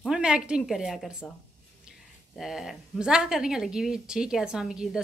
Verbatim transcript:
हुण मैं एक्टिंग करया करसा ते मजाक करने लगी भी ठीक है तुसां मिगी